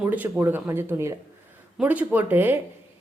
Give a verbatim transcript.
முடிச்சு போடுங்க மஞ்சள் துணியில். முடிச்சு போட்டு